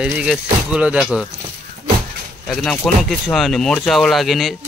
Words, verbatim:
এদিকে শিকগুলো দেখো একদম কোনো কিছু হয়নি, মোর্চাও লাগেনি।